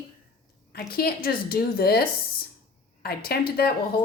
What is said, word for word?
I can't just do this. I attempted that while holding